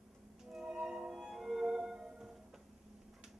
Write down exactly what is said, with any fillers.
(no speech)